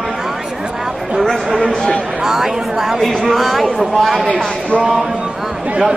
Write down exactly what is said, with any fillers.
The resolution. These rules will provide a strong